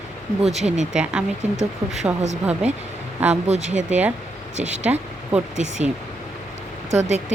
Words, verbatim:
বুঝে নিতে। আমি কিন্তু খুব সহজভাবে বুঝিয়ে দেওয়ার চেষ্টা করতেছি। তো দেখতে